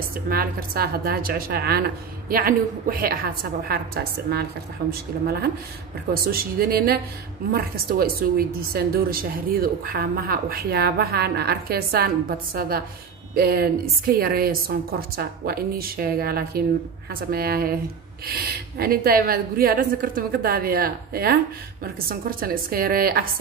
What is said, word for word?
استعمال كرتا هذا جعشة عنا يعني وحي أحد سبب وحارب تاع استعمال كرتا حو مشكلة ملهن مركو سوشي دنينا مركز توا يسوي ديسان دور شهرية وكحامها وحيابها أركيسان بتصدا إسكيرة سانكرتا وإني شيء لكن حسب ما أنا دائما أقولي هذا سكرت مقدار يا يا مركز سانكرتا إسكيرة أكثر